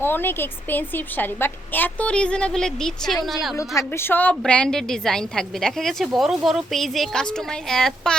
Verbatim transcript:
অনেক expensive sari, but এত রিজনেবলে দিচ্ছে ওনারা। এগুলো থাকবে সব ব্র্যান্ডেড ডিজাইন থাকবে, দেখা গেছে বড় বড় পেজে কাস্টমাইজ